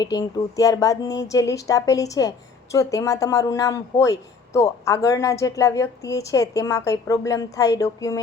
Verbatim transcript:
rating two ત્યારબાદની જે list આપેલી છે, જો તેમાં તમારું નામ હોય તો આગળના જેટલા વ્યક્તિ છે તેમાં કંઈ પ્રોબ્લેમ થાય, ડોક્યુમેન્ટ